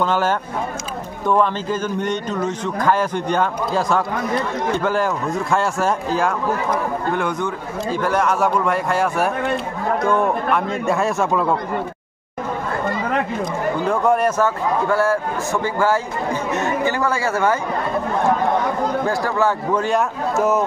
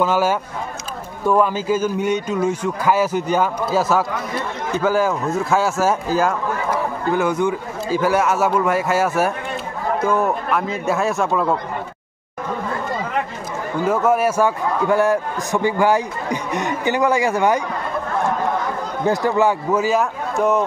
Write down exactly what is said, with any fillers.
বনালে তো আমি কেইজন মিলি এইটো লৈছো খাই আছো এতিয়া ইয়া চাওক ইফালে হুজুৰ খাই আছে ইয়া ইফালে হুজুৰ ইফালে আজাবুল ভাই খাই আছে তো আমি দেখাই আছো আপোনালোকক বন্ধুসকল ইয়া চাওক ইফালে শফিক ভাই কেনেকুৱা লাগি আছে ভাই বেষ্ট অফ লাক বঢ়িয়া তো